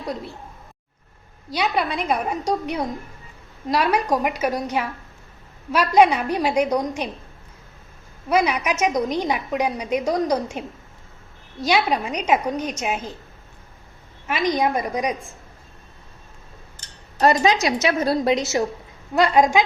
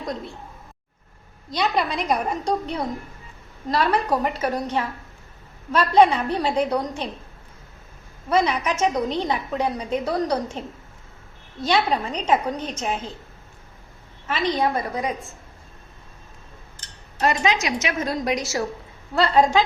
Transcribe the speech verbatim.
पूर्वी याप्रमाणे गावरान तूप घेऊन नॉर्मल कोमट करून घ्या व आपल्या नाभीमध्ये दोन थेंब व नाकाच्या दोन्ही नाकपुड्यांमध्ये दोन दोन थेंब याप्रमाणे टाकून घ्यायचे आहे। आणि याबरोबरच अर्धा चमचा भरून बडीशोप व अर्धा